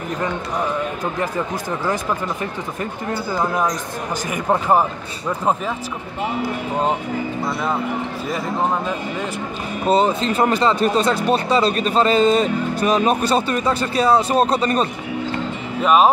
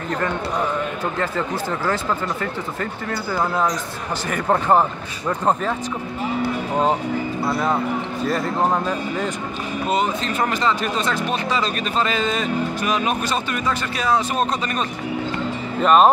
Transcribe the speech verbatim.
Ég finn, uh, tók ég eftir að Gústi er rauðspjald fyrir fimmtíu og fimmtíu mínútu, þannig að það segir bara hvað vörðin var þétt sko. Og þannig að ég er ekki ánægður með liðið sko. Og þín frammistaða, tuttugu og sex boltar, þú getur farið svona nokkuð sáttur við dagsverkið að sofa koddan í kvöld? Já.